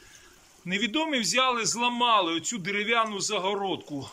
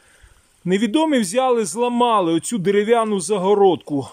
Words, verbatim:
Невідомі взяли, зламали оцю дерев'яну загородку